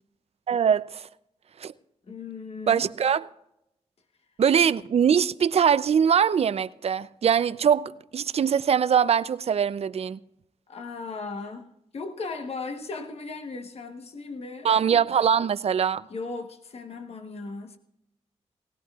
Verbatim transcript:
Evet. Hmm, Başka? Böyle niş bir tercihin var mı yemekte? Yani çok hiç kimse sevmez ama ben çok severim dediğin. aa, yok galiba. Hiç aklıma gelmiyor şu an. Düşüneyim mi? Bamya falan mesela. Yok hiç sevmem bamya.